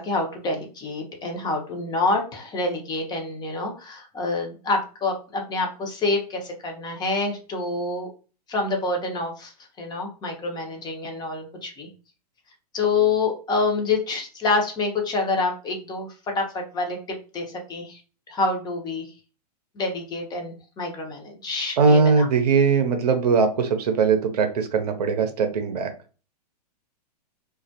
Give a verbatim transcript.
कि how to delegate and how to not relegate and you know uh, आपको up, अपने आप को सेव कैसे करना है to from the burden of you know micromanaging and all कुछ भी. तो अ, मुझे लास्ट में कुछ अगर आप एक दो फटाफट वाले टिप दे सकें, how do we delegate and micro manage अ, ये बिना. देखिए मतलब आपको सबसे पहले तो प्रैक्टिस करना पड़ेगा स्टेपिंग बैक।